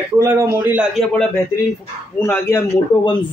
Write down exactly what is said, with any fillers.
petrol का model आ गया, बड़ा बेहतरीन फोन आ गया मोटो वन